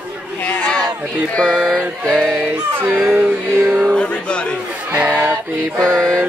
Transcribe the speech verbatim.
Happy birthday to you. Everybody. Happy birthday.